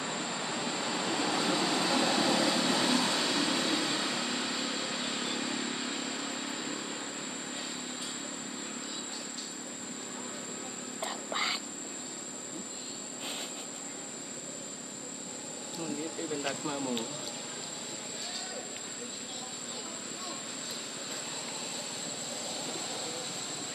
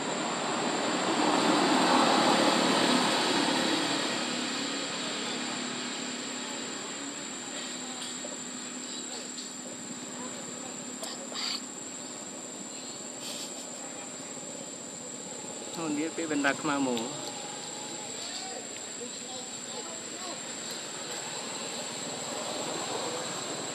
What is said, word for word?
Ini cái bên đặc mà mù